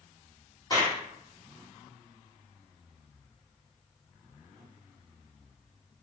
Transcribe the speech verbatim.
(no speech)